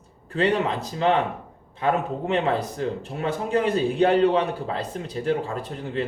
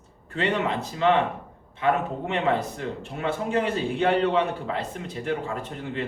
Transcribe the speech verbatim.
교회는 많지만 바른 복음의 말씀, 정말 성경에서 얘기하려고 하는 그 말씀을 제대로 가르쳐주는 교회는